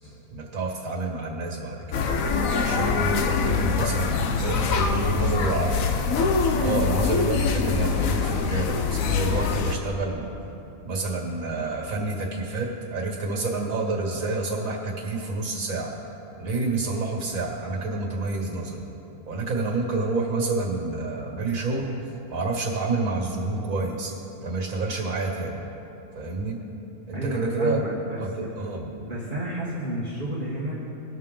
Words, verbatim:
انك تعرف تتعامل مع الناس بعد كده. بشتغل مثلا فني تكييفات، عرفت مثلا اقدر ازاي اصلح تكييف في نص ساعه، غيري بيصلحه في ساعه، انا كده متميز نظري. ولكن انا ممكن اروح مثلا بالي شغل ما اعرفش اتعامل مع الزبون كويس فما يشتغلش معايا تاني، فاهمني؟ انت ايوه كده انا كده فاهمك، بس اه بس انا حاسس ان الشغل هنا